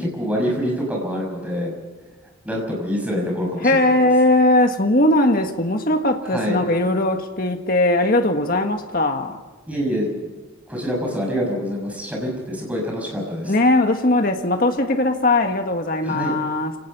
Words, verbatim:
結構割り振りとかもあるので、なんとも言いづらいところかもしれないです。へえ、そうなんですか。面白かったです。なんかいはい。ろいろ聞いていて、ありがとうございました。いえいえ、こちらこそありがとうございます。喋っててすごい楽しかったです。ねえ、私もです。また教えてください。ありがとうございはい。ます。